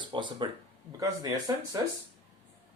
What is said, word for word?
possible, because the essence is